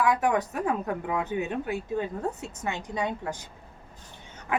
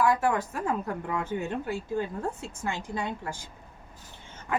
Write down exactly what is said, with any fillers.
താഴത്തെ വശത്ത് നമുക്ക് എംബ്രോയിഡറി വരും. റേറ്റ് വരുന്നത് സിക്സ് നയൻറ്റി നയൻ പ്ലസ്.